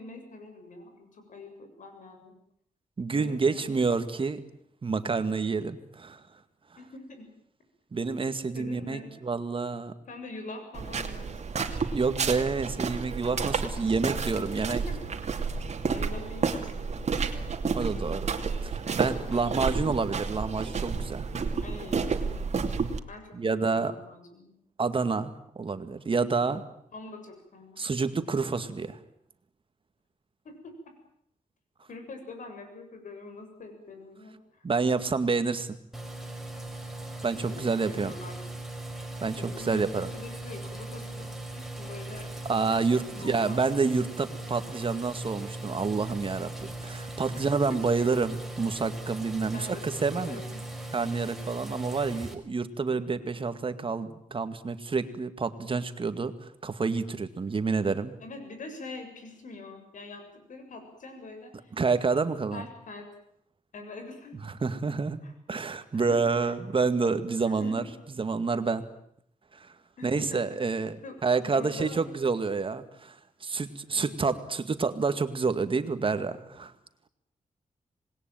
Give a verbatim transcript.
Neyse dedim ya. Çok ayıp etmem lazım. Gün geçmiyor ki makarna yiyelim. Benim en sevdiğim Senin yemek de, valla sen de yulaf falan. yok be, sevdiğim yemek yulaf nasıl olsun? Yemek diyorum, yemek. Yulaf iyi. O da doğru. Ben lahmacun olabilir. Lahmacun çok güzel. Ay, ben çok Ya da seviyorum lahmacun. Adana olabilir. Ya da Onu da çok sevmem. sucuklu kuru fasulye. Kuru fasulyeden nefret ederim. Nasıl sevip beğenirler? Ben yapsam beğenirsin. Ben çok güzel yapıyorum. Estağfurullah. Ben çok güzel Kuru yaparım. fasulyesi, kuru fasulyesi böyle Aa, yurt ya ben de yurtta patlıcandan soğumuştum. Allah'ım ya Rabbi. Patlıcana ben bayılırım. Musakka bilmem. ben de Musakka çok sevmem mi? severim. Karnıyarık falan ama var ya, yurtta böyle beş altı ay kal, kalmıştım. Hep sürekli patlıcan çıkıyordu. Kafayı yitiriyordum, yemin ederim. Evet, bir de şey pişmiyor. Yani yaptıkları patlıcan böyle K Y K'da mı kalan? sert sert. Evet. Bra, ben de bir zamanlar, bir zamanlar ben. Neyse, e, Çok K Y K'da şey çok güzel oluyor ya. Süt, süt tat, sütlü tatlılar çok güzel oluyor değil mi Berra?